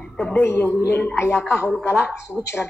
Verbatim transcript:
gabdho iyo wiilal ayaa ka howlgala isugu jira